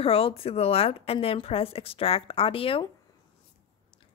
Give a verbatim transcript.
Scroll to the left and then press extract audio.